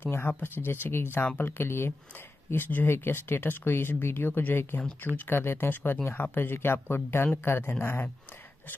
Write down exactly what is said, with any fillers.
तो यहाँ पर से जैसे कि एग्जांपल के लिए इस जो है कि स्टेटस को, इस वीडियो को जो है कि हम चूज कर लेते हैं। उसके बाद यहाँ पर जो कि आपको डन कर देना है।